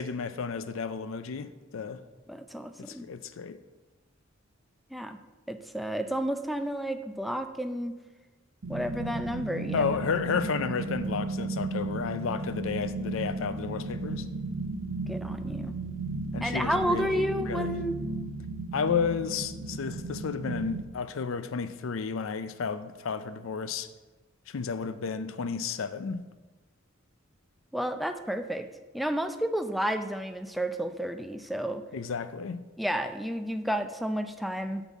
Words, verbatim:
in my phone as the devil emoji. The that's awesome. It's, it's great. Yeah, it's uh, it's almost time to like block and whatever that number. You know? Oh, her her phone number has been blocked since October. I blocked it the day I the day I filed the divorce papers. Good on you. And, and how old are you really, when? I was so this, this would have been in October of twenty-three when I filed filed for divorce, which means I would have been twenty-seven. Well, that's perfect. You know, most people's lives don't even start till thirty, so... Exactly. Yeah, you, you've got so much time